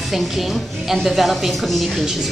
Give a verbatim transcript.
thinking and developing communications